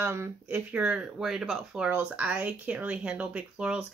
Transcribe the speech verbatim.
Um, if you're worried about florals, I can't really handle big florals